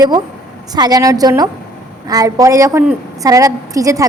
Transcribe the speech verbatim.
দেবো সাজানোর জন্য। আর পরে যখন সারা রাত ফ্রিজে থাকবে